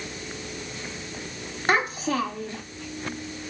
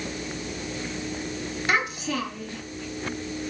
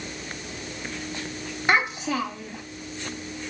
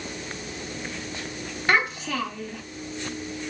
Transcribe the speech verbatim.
Accent.